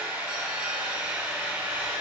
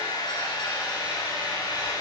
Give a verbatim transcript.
(no speech)